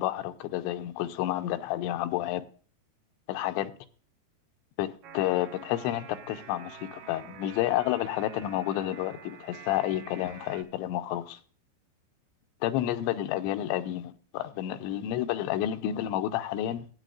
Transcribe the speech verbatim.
بحر وكده زي أم كلثوم، عبد الحليم، عبد الوهاب، الحاجات دي بت... بتحس إن أنت بتسمع موسيقى فعلا، مش زي أغلب الحاجات اللي موجودة دلوقتي بتحسها أي كلام في أي كلام وخلاص. ده بالنسبة للأجيال القديمة. بقى بالن- بالنسبة للأجيال الجديدة اللي موجودة حاليا،